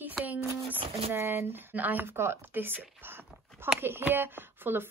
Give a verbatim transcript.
things, and then I have got this pocket here full of